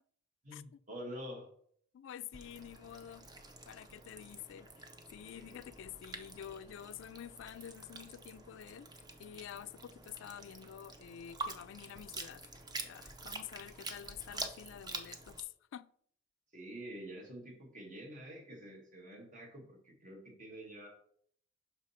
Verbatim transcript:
¿O no? Pues sí, ni modo. ¿Para qué te dice? Sí, fíjate que sí, yo, yo soy muy fan desde hace mucho tiempo de él y hace poquito estaba viendo eh, que va a venir a mi ciudad. Ya, vamos a ver qué tal va a estar la fila de boletos. Sí, ya es un tipo que llena, ¿eh? Que se, se da el taco porque creo que tiene ya